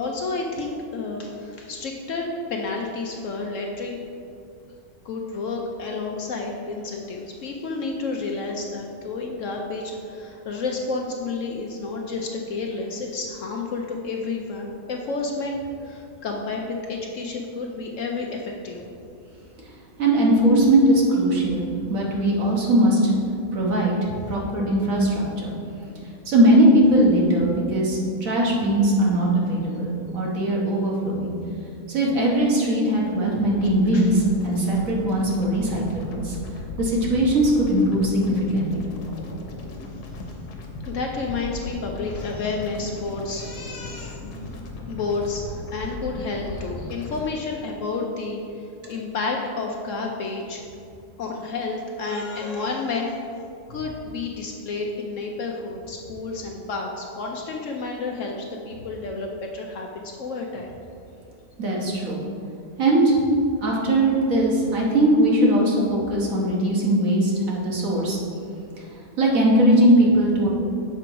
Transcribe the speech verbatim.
Also, I think uh, stricter penalties for littering could work alongside incentives. People need to realize that throwing garbage responsibly is not just a careless, it's harmful to everyone. Enforcement combined with education could be very effective. And enforcement is crucial, but we also must provide proper infrastructure. So many people litter because trash bins are not available or they are overflowing. So if every street had well maintained bins and separate ones for recyclables, the situations could improve significantly. That reminds me public awareness boards boards and could help too. Information about the impact of garbage on health and environment could be displayed in neighborhoods, schools, and parks. Constant reminder helps the people develop better habits over time. That's true. And after this, I think we should also focus on reducing waste at the source, like encouraging people to